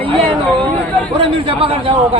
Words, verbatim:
మీరు చెప్పకండి.